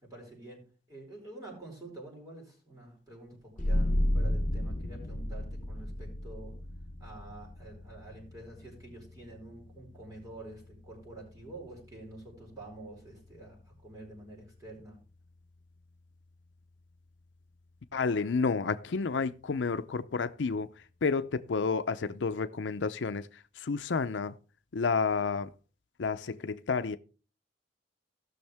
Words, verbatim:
Me parece bien. Eh, una consulta, bueno, igual es una pregunta un poco ya fuera del tema. Quería preguntarte con respecto a, a, a la empresa, si es que ellos tienen un, un comedor este, corporativo o es que nosotros vamos este, a, a comer de manera externa. Vale, no, aquí no hay comedor corporativo, pero te puedo hacer dos recomendaciones. Susana, la, la secretaria